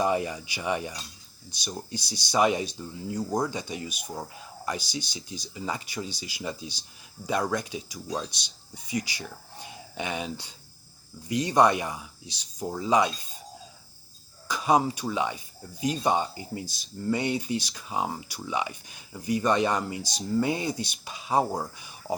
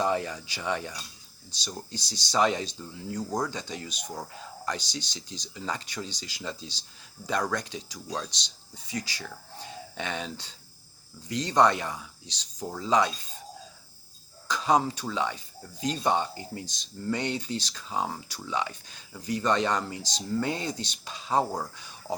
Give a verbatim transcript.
Jaya, Jaya. And so Isisaya is the new word that I use for Isis. It is an actualization that is directed towards the future. And Vivaya is for life. Come to life. Viva, it means may this come to life. Vivaya means may this power of